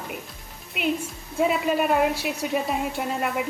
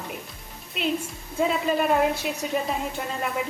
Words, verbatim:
आपले. प्लीज जर आपल्याला रॉयल शेफ सुजाता हे चॅनल आवडले